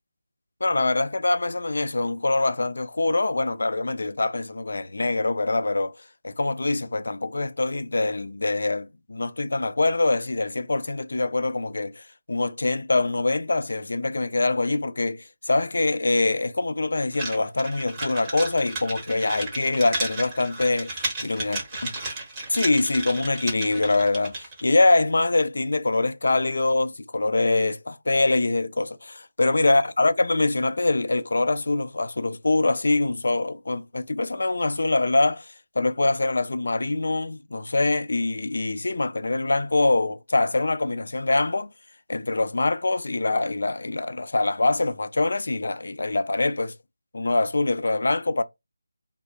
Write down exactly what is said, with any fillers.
Bueno, la verdad es que estaba pensando en eso, un color bastante oscuro. Bueno, claro, obviamente yo estaba pensando con el negro, ¿verdad? Pero es como tú dices, pues tampoco estoy del, de, no estoy tan de acuerdo, es decir, del cien por ciento estoy de acuerdo como que un ochenta, un noventa, o sea, siempre que me quede algo allí, porque sabes que eh, es como tú lo estás diciendo, va a estar muy oscuro la cosa y como que hay que tener bastante iluminación. Sí, sí, como un equilibrio, la verdad. Y ella es más del team de colores cálidos y colores pasteles y ese cosas. Pero mira, ahora que me mencionaste el, el color azul, azul oscuro, así, un so- bueno, estoy pensando en un azul, la verdad, tal vez pueda ser el azul marino, no sé, y, y sí, mantener el blanco, o sea, hacer una combinación de ambos entre los marcos y la, y la, y la, o sea, las bases, los machones y la, y la, y la pared, pues, uno de azul y otro de blanco.